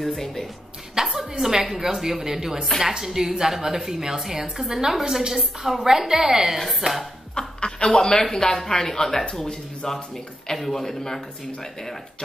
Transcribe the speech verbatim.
do the same thing. That's what these American girls be over there doing, snatching dudes out of other females' hands, because the numbers are just horrendous. And what American guys apparently aren't that tall, which is bizarre to me, because everyone in America seems like they're like